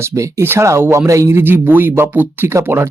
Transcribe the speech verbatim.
আসবে। এছাড়াও আমরা ইংরেজি বই বা পত্রিকা পড়ার